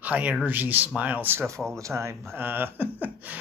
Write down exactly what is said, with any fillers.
high energy smile stuff all the time. Uh,